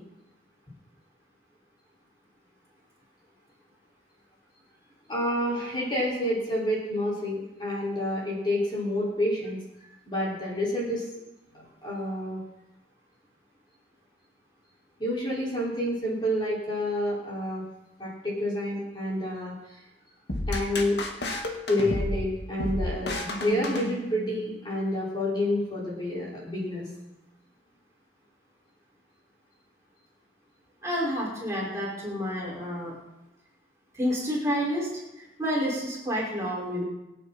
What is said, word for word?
Uh, it is, it's a bit messy and uh, it takes some more patience, but the result is uh, usually something simple like a, a factic design and a tiny layer take, and uh, they are little pretty and uh, forgiving for the be- uh, beginners. I'll have to add that to my uh, things to try list. My list is quite long.